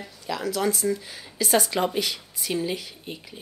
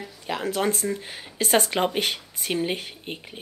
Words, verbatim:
Ja, ansonsten ist das, glaube ich, ziemlich eklig.